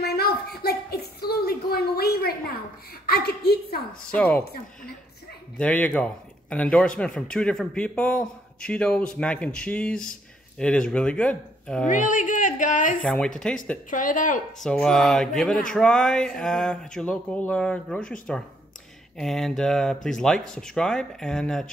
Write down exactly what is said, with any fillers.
my mouth. Like, it's slowly going away right now. I could eat some. So, eat some. There you go. An endorsement from two different people. Cheetos mac and cheese. It is really good. Uh, really good, guys. I can't wait to taste it. Try it out. So uh, it give right it a now. try uh, at your local uh, grocery store. And uh, please like, subscribe, and uh,